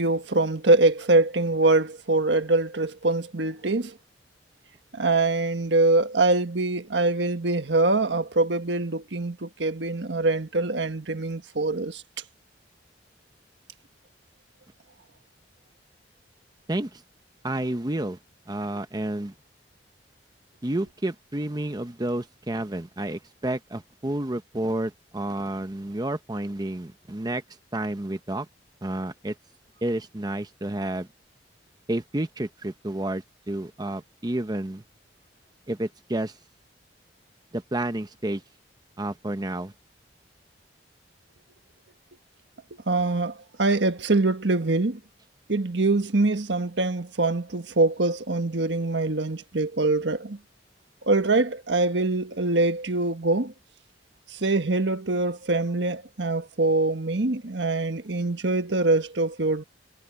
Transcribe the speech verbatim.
you from the exciting world for adult responsibilities. And uh, I'll be I will be here, uh, probably looking to cabin a rental and dreaming forest. Thanks. I will. Uh, and you keep dreaming of those, Kevin. I expect a full report on your finding next time we talk. Uh, it's it is nice to have a future trip towards to uh, even if it's just the planning stage uh, for now. Uh, I absolutely will. It gives me some time fun to focus on during my lunch break. All right, all right. I will let you go. Say hello to your family uh, for me and enjoy the rest of your